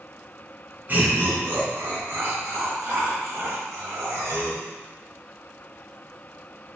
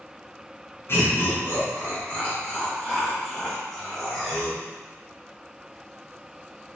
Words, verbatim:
(no speech)